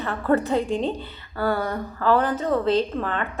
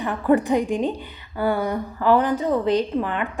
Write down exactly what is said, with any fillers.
ಹಾಕ್ಕೊಡ್ತಾಯಿದ್ದೀನಿ. ಅವನಂತೂ weight ಮಾಡ್ತಾ